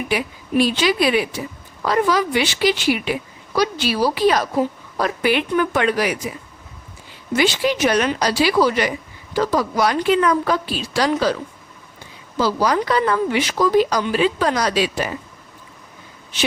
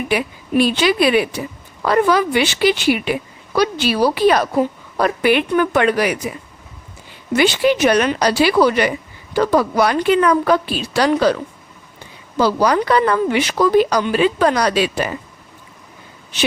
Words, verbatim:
छींटे नीचे गिरे थे और वह विष के छींटे कुछ जीवों की आंखों और पेट में पड़ गए थे। विष की जलन अधिक हो जाए तो भगवान के नाम का कीर्तन करो। भगवान का नाम विष को भी अमृत बना देता है।